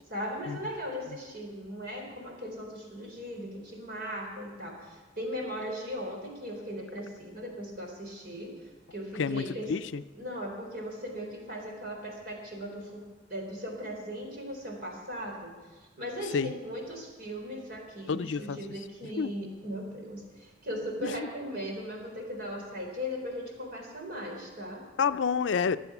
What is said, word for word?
sabe? Mas é Uhum. legal de assistir, não é como aqueles outros filmes Ghibli que te marcam e tal. Tem Memórias de Ontem, que eu fiquei depressiva depois que eu assisti, porque eu Porque é fiquei muito pensando. triste? Não, é porque você vê o que faz aquela perspectiva do, fu- é, do seu presente e do seu passado. Mas aí Sei. tem muitos filmes aqui Todo dia eu nesse faço Ghibli isso. que, meu Deus, que eu super recomendo, mas vou ter que dar uma saidinha e depois a gente conversa mais, tá? Tá bom, é.